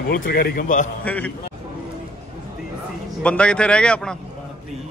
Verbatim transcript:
ਬਹੁਤ ਸਰਕਾਰੀ ਖੰਭਾ ਬੰਦਾ ਕਿੱਥੇ ਰਹਿ ਗਿਆ ਆਪਣਾ?